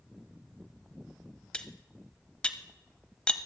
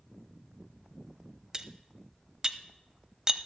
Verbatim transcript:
(no speech)